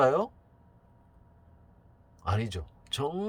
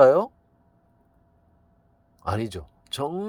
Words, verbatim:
아니죠. 정말